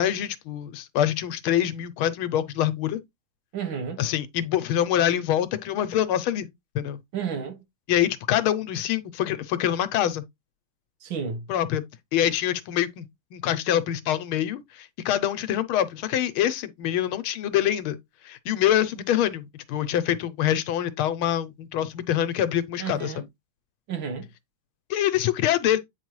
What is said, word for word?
de, tipo, eu acho que tinha uns três mil, quatro mil blocos de largura. Uhum. Assim, e fez uma muralha em volta, criou uma vila nossa ali, entendeu? Uhum. E aí, tipo, cada um dos cinco foi, foi criando uma casa. Sim. Própria. E aí tinha, tipo, meio que um, um castelo principal no meio, e cada um tinha terreno próprio. Só que aí, esse menino não tinha o dele ainda. E o meu era subterrâneo. E, tipo, eu tinha feito com redstone e tal, uma, um troço subterrâneo que abria com uma escada, uhum. sabe? Uhum. E aí ele decidiu criar dele.